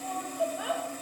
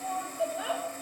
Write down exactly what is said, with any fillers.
(no speech)